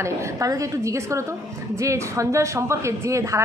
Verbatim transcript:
মানে তাদেরকে একটু জিজ্ঞেস করো তো যে সঞ্জয়ের সম্পর্কে যে ধারা